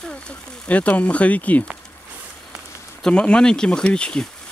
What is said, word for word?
Это маховики. Это маленькие маховички.